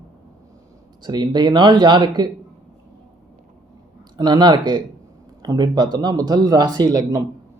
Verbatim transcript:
சரி, இன்றைய நாள் யாருக்கு நல்லா இருக்குது அப்படின்னு பார்த்தோம்னா முதல் ராசி லக்னம்